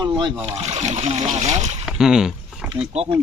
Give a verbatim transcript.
লয় বাবা একজন আলাদা হুম কখন